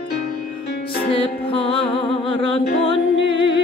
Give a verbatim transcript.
새파란 꽃잎